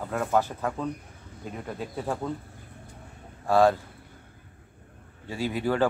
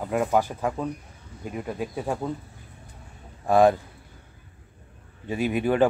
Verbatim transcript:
আপনারা পাশে থাকুন, ভিডিওটা দেখতে থাকুন। আর যদি ভিডিওটা